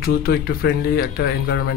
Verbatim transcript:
দ্রুত একটু ফ্রেন্ডলি একটা এনভায়রনমেন্ট